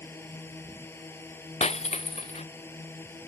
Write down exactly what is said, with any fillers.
(no speech)